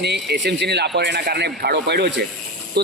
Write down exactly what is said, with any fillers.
એસએમસીની લાપરવાહીના કારણે ખાડો પડ્યો છે.